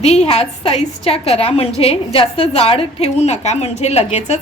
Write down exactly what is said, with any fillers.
दी ह्याच साईजच्या करा, म्हणजे जास्त जाड ठेवू नका, म्हणजे लगेचच